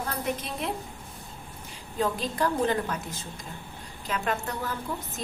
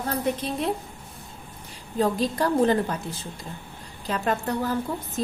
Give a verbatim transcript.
हम देखेंगे यौगिक का मूलानुपाती सूत्र। क्या प्राप्त हुआ हमको?